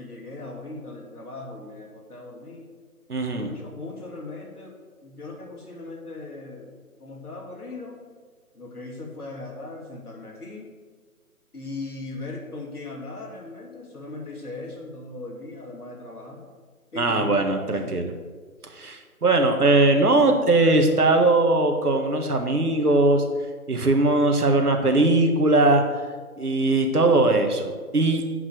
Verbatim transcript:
Llegué ahorita del trabajo y me acosté a dormir. Ujú. Mucho, mucho realmente. Yo lo que posiblemente, como estaba aburrido, lo que hice fue agarrar, sentarme aquí y ver con quién hablar realmente. Solamente hice eso en todo el día, además de trabajar. ¿Y Ah, tú? bueno, tranquilo. Bueno, eh, no, he estado con unos amigos y fuimos a ver una película y todo eso. Y